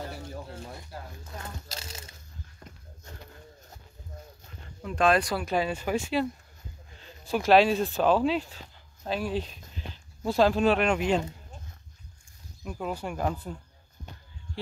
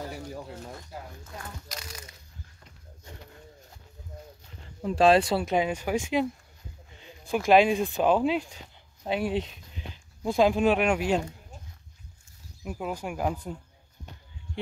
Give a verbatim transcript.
Und da ist so ein kleines Häuschen. So klein ist es zwar auch nicht. Eigentlich muss man einfach nur renovieren. Im Großen und Ganzen.